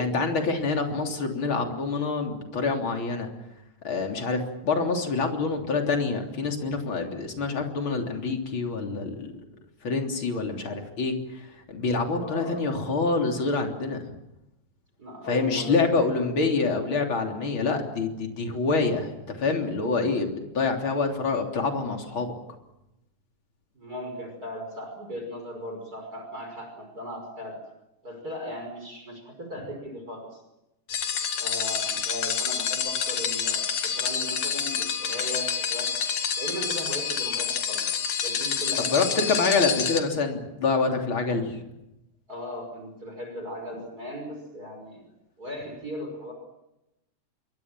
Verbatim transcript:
انت عندك احنا هنا في مصر بنلعب دومنا بطريقه معينه. آه، مش عارف بره مصر بيلعبوا دومنا بطريقه تانية. في ناس هنا في اسمها مش عارف دومنا الامريكي ولا الفرنسي ولا مش عارف ايه، بيلعبوها بطريقه تانية خالص غير عندنا. لا فهي مش هو لعبه اولمبيه او لعبه عالميه، لا دي دي, دي هوايه، انت فاهم اللي هو ايه، بتضيع فيها وقت فراغ بتلعبها مع صحابك. ممكن فعلا صح، وجهة نظر برضه صح، معاك حق، أنا اقتنعت فعلا. بس لا يعني مش مش حاسسها هتفرق خالص. آه مش عارف، أنا بحب أكتر الشطرنج مثلا والقراية الرسم. تقريبا كده هواياتي في الغالب خالص، شايفين كل طب حاجة. جربت تركب عجله قبل كده مثلا، تضيع وقتك في العجل؟ اه كنت بحب العجل زمان، بس يعني وقع كتير واتعورت.